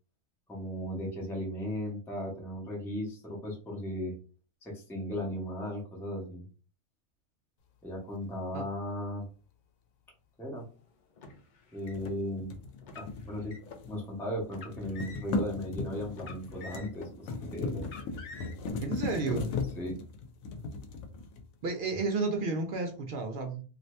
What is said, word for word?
como de que se alimenta, tener un registro, pues por si se extingue el animal, cosas así. Ella Ah, contaba, ¿qué era? Eh, ah, bueno, sí, nos contaba de pronto que en el río de Medellín había flamencos antes, cosas de esas. ¿en serio? Sí, Ve, e- ese es un dato que yo nunca he escuchado. O sea,